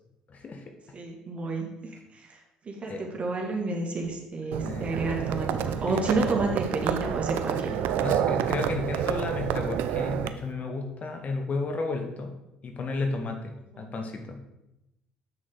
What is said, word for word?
Sí, muy. Fíjate, Eh, pruébalo y me decís, eh, si te agregar tomatito. O si no, tomate y perita, puede ser cualquiera. no sé, cre- creo que entiendo la mezcla porque de hecho a mí me gusta el huevo revuelto y ponerle tomate al pancito.